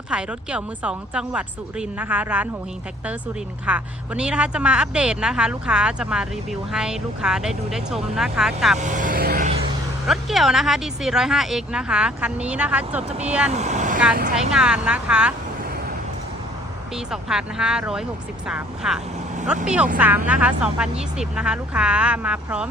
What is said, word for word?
ขายรถเกี่ยวมือสองจังหวัดสุรินทร์นะคะร้านโหเฮงแท็กเตอร์สุรินทร์ค่ะวันนี้นะคะจะมาอัปเดตนะคะลูกค้าจะมารีวิวให้ลูกค้าได้ดูได้ชมนะคะกับรถเกี่ยวนะคะ ดี ซี หนึ่งศูนย์ห้า เอ็กซ์ นะคะคันนี้นะคะจดทะเบียนการใช้งานนะคะปีสองพันห้าร้อยหกสิบสามค่ะรถปีหกสามนะคะสองพันยี่สิบนะคะลูกค้ามาพร้อม